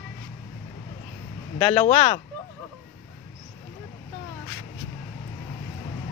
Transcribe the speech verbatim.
Dalawa.